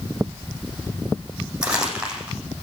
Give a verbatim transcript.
(no speech)